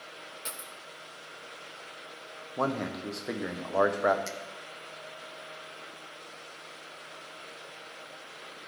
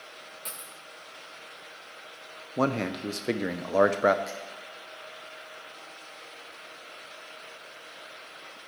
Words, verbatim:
One hand he was figuring a large breath.